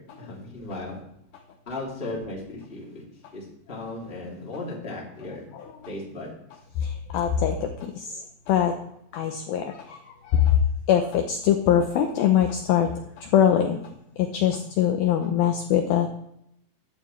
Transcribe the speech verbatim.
Meanwhile, I'll serve my sushi, which is calm and won't attack your taste buds. I'll take a piece. But I swear, if it's too perfect, I might start twirling it just to, you know, mess with the